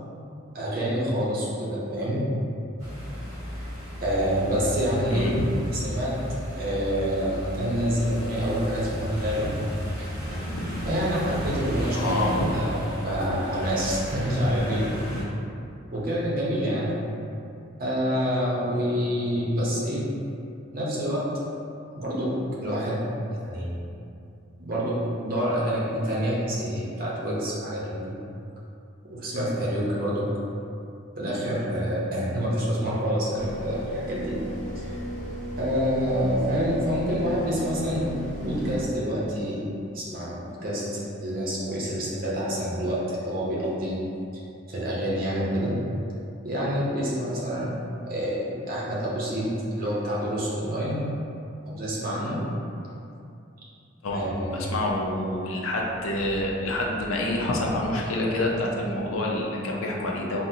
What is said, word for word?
أغاني خالص وكده فاهم. آه بس يعني إيه، امم. سمعت آه لما كان نازل أغنية أول ما نزل أغنية غابة، يعني حبيت الأغنية شوية اه. كده كحماس مش عارف. وكده كانت جميلة يعني. آه وبس إيه، نفس الوقت برضو الواحد يعني برضو بدور على أغاني تانية زي بتاعت ويجز وحاجات من دي. وسمعت كاريوكي برضو. في الآخر آه ما فيش بسمع خالص يعني في الحاجات دي. آه فاهم. فممكن الواحد بيسمع مثلا بودكاست دلوقتي، يسمع بودكاست لناس كويسة بيستفاد أحسن من الوقت اللي هو بيقضيه في الأغاني يعني وكده. يعني بيسمع مثلا آه أحمد أبو زيد اللي هو بتاع دروس أونلاين، لو بتسمع عنه. طبعا آه بسمعه لحد لحد ما ايه حصل معاه مشكلة كده بتاعت الموضوع اللي كانوا بيحكوا عليه ده.